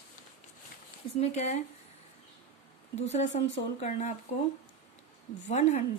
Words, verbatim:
इसमें क्या है, दूसरा सम सोल्व करना आपको। One hundred